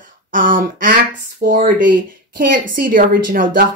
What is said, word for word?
um, asked for, they can't see the original document.